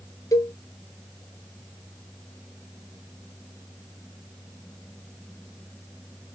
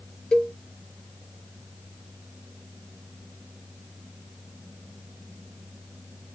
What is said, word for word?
(no speech)